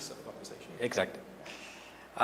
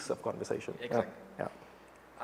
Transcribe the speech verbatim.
of conversation. Exactly. Yeah.